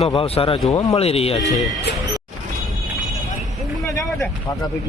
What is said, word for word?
ભાવ સારા જોવા મળી રહ્યા છે।